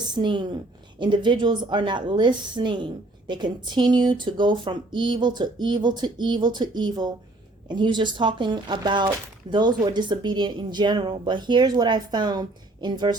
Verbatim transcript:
listening. Individuals are not listening. They continue to go from evil to evil to evil to evil. And he was just talking about those who are disobedient in general. But here's what I found in verse